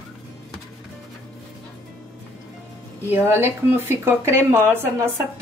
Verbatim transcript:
E olha como ficou cremosa a nossa